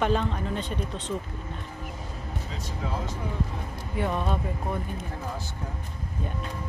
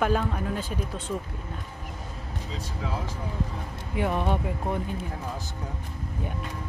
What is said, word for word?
palang ano na siya dito, suki na. Willst du da ausmachen? Ja, wir können ja. Ja.